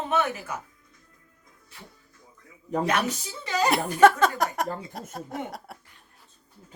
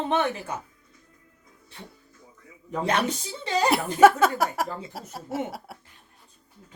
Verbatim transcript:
뭐 이래가 양, 양씨인데 양부수. 응.